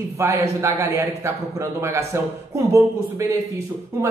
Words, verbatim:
vai ajudar a galera que está procurando uma ação com bom custo-benefício, uma